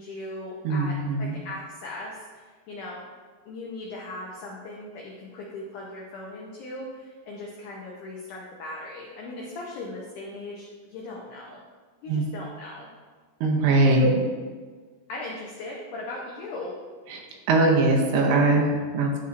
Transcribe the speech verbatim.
you at quick Mhm. access, you know, you need to have something that you can quickly plug your phone into and just kind of restart the battery. I mean, especially in this day and age, you don't know. You Mm. just don't know. Mm, right. I'm interested. What about you? Oh, yes. So I my